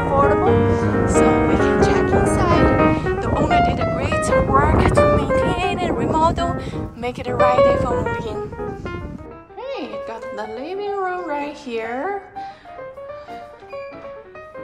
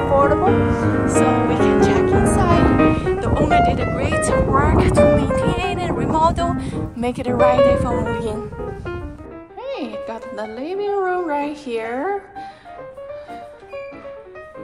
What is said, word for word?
affordable, so we can check inside. The owner did a great work to maintain and remodel, make it a right day for moving. Hey, got the living room right here.